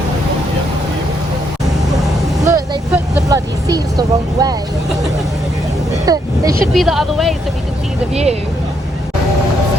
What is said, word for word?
Look, they put the bloody seats the wrong way. They should be the other way so we can see the view.